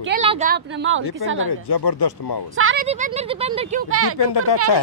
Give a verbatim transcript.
क्या लगा आपने माहौल कैसा लगा? जबरदस्त माहौल। सारे दीपेंद्र दीपेंद्र क्यों कहा? दीपेंद्र अच्छा है।